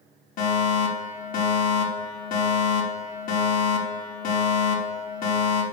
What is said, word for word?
(no speech)